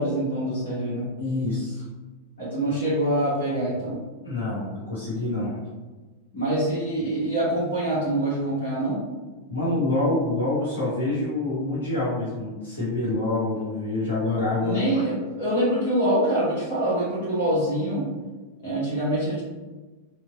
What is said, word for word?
então do Serena. Aí tu não chegou a pegar, então. Não, não consegui não. Mas e, e acompanhar, tu não gosta de acompanhar, não? Mano, LOL, LOL eu só vejo o Mundial mesmo. C B LOL, eu não vejo agora água. Nem, eu lembro que o LOL, cara, vou te falar, eu lembro que o LOLzinho, é, antigamente,